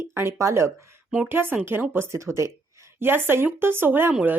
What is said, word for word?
आणि पालक मोठ्या संख्येने उपस्थित होते। या संयुक्त सोहळ्यामुळे